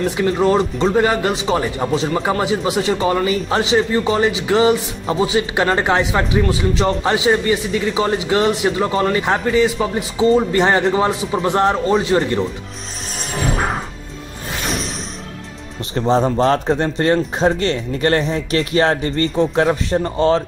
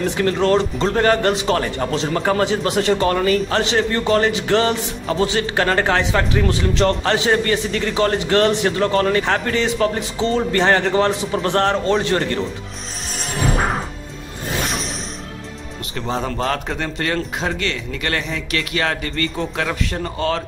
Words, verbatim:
मिस्की mill road, Gulbarga girls college opposite मक्का मस्जिद, Basantar colony, Al Sharif you college girls opposite Karnataka ice factory, Muslim Chowk, Al Sharif BSc degree college girls, Abdullah colony, happy days public school behind Agarwal super बाजार, old jewellery road. उसके बाद हम बात करते हैं प्रियंक खरगे निकले हैं केकिया डीबी को करप्शन और